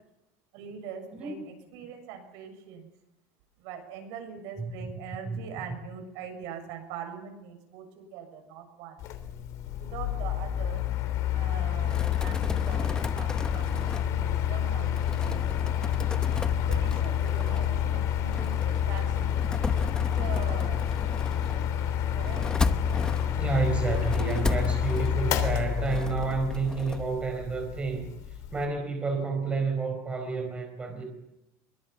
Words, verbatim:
leaders bring experience and patience, while younger leaders bring energy and new ideas, and parliament needs both together, not one. Without the other, uh, the national government functions like without parliament. Judicial independence has to be uh, Yeah, exactly. And that's beautiful said. And now I'm thinking about another thing. Many people complain about parliament, but